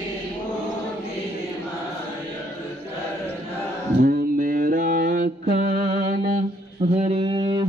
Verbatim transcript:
वो मेरा खाना हरे